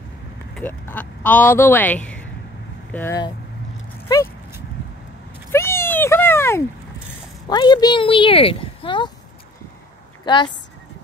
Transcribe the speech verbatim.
Good. All the way. Good. Free. Free, come on. Why are you being weird, huh? Gus.